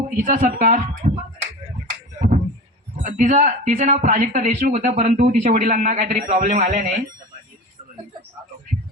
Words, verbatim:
हिचा सत्कार तिचा तिचं नाव प्राजक्ता देशमुख होतं, परंतु तिच्या वडिलांना काहीतरी प्रॉब्लेम आल्याने